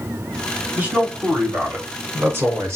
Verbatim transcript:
Just don't worry about it. That's all I say.